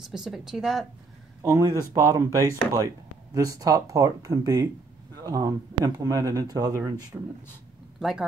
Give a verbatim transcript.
specific to that? Only this bottom base plate. This top part can be um, implemented into other instruments. Like our